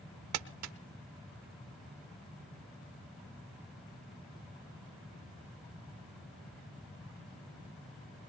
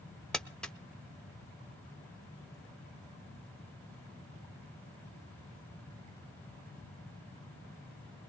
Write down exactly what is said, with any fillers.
(no speech)